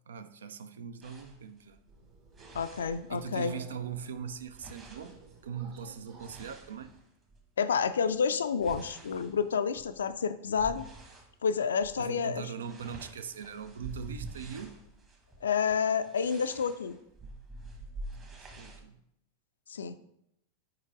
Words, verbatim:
Ah, já são filmes de algum tempo já. Ok, E tu ok. tens visto algum filme assim recente bom que me possas aconselhar também? Epá, aqueles dois são bons. O Brutalista, apesar de ser pesado, depois a, a Estás-me a história. apontar o nome para não te esquecer. Era o Brutalista e o. Ah, ainda estou aqui. Sim.